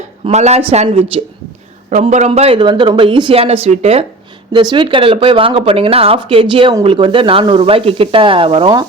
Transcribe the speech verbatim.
Malay sandwich. ரொம்ப ரொம்ப இது வந்து ரொம்ப ஈஸியான ஸ்வீட்டு. இந்த ஸ்வீட் கடையில் போய் வாங்க போனீங்கன்னா ஆஃப் கேஜியே உங்களுக்கு வந்து நானூறுரூபாய்க்கு கிட்ட வரும்.